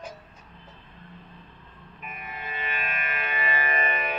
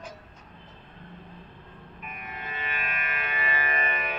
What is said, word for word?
(no speech)